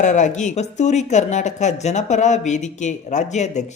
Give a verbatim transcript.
ರಾಗಿ ಕಸ್ತೂರಿ ಕರ್ನಾಟಕ ಜನಪರ ವೇದಿಕೆ ರಾಜ್ಯಾಧ್ಯಕ್ಷ